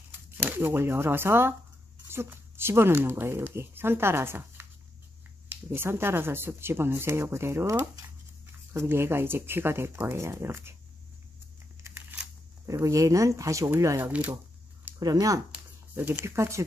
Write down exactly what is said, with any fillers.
요걸 열어서 쑥 집어넣는 거예요. 여기 선 따라서 여기 선 따라서 쑥 집어넣으세요. 그대로. 그럼 얘가 이제 귀가 될 거예요. 이렇게. 그리고 얘는 다시 올려요. 위로. 그러면 여기 피카츄